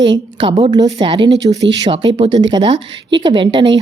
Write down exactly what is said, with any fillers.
కబోర్డ్లో శారీని చూసి షాక్ అయిపోతుంది కదా. ఇక వెంటనే